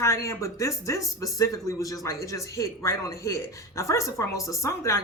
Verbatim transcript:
tied in, but this this specifically was just like, it just hit right on the head. Now, first and foremost, the song that I